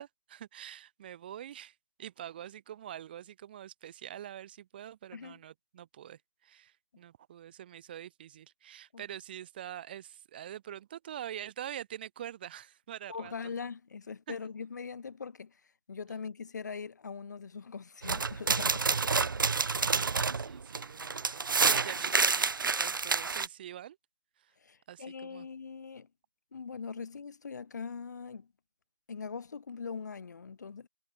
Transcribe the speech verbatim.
me voy y pago así como algo así como especial a ver si puedo, pero no, no, no pude. No pude, se me hizo difícil. Pero sí está, es, ah, de pronto todavía, él todavía tiene cuerda para rato. Ojalá, eso espero, Dios mediante, porque yo también quisiera ir a uno de sus conciertos, la verdad. Sí, sí, ojalá que sí. Y allá en España, ¿qué tal todo? ¿Sí, sí van? Así como, Eh, bueno, recién estoy acá, en agosto cumplo un año, entonces.